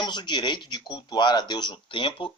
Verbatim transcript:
temos o direito de cultuar a Deus no templo